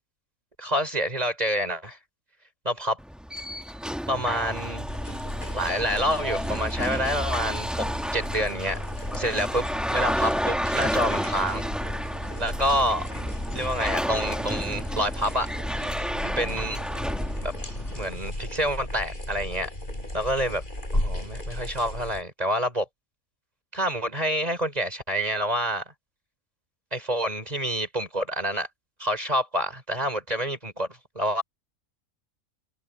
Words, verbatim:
ข้อเสียที่เราเจอนะเราพับประมาณหลายหลายรอบอยู่ประมาณใช้เวลาประมาณหกเจ็ดเดือนอย่างเงี้ยเสร็จแล้วปุ๊บเวลาพับปุ๊บหน้าจอมันค้างแล้วก็เรียกว่าไงอะตรงตรงรอยพับอะเป็นแบบเหมือนพิกเซลมันแตกอะไรเงี้ยเราก็เลยแบบโอ้โหไม่ไม่ค่อยชอบเท่าไหร่แต่ว่าระบบถ้าสมมติให้ให้คนแก่ใช้เงี้ยแล้วว่า iPhone ที่มีปุ่มกดอันนั้นอะเขาชอบกว่าแต่ถ้าหมดจะไม่มีปุ่มกดเรา